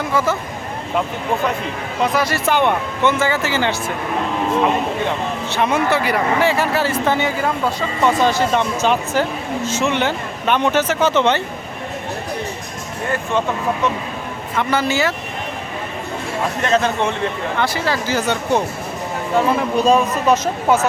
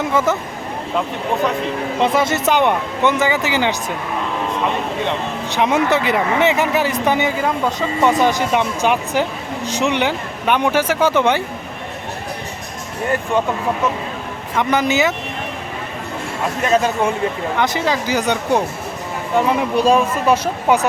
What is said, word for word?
কত? পঁচাশি পঁচাশি চাওয়া। কোন জায়গা থেকে আসছেন? সামন্ত গ্রাম, মানে এখানকার স্থানীয় গ্রাম। দর্শক পঁচাশি দাম চাচ্ছে, শুনলেন। দাম উঠেছে কত ভাই? আপনার নিয়ত আশি লাখ দুই হাজার কো, তার মানে বোঝা যাচ্ছে দর্শক